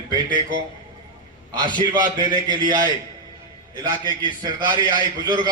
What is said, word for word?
बेटे को आशीर्वाद देने के लिए आए, इलाके की सरदारी आई, बुजुर्ग